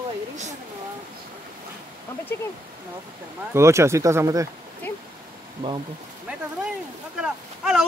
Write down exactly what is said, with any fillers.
Vamos, chiqui. Codocha, ¿sí te vas a meter? Sí. Vamos, pues. Métase, ven, a la